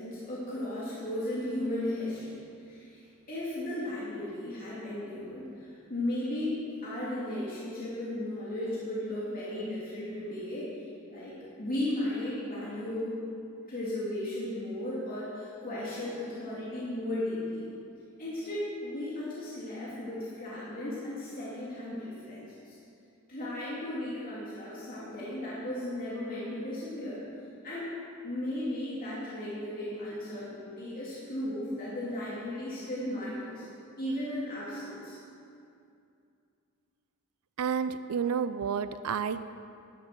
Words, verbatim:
across frozen human history. If the library had endured, maybe our relationship with knowledge would look very different today. Like, we might value preservation more or question authority more deeply. Instead, we are just left with fragments and second-hand references, trying to reconstruct something that was never meant to disappear. And maybe that lingering uncertainty is proof that the library still matters, even in absence. And you know what? I